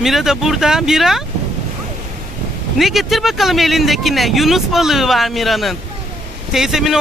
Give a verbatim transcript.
Mira da burada. Mira. Ne, getir bakalım elindekine. Yunus balığı var Mira'nın. Teyzemin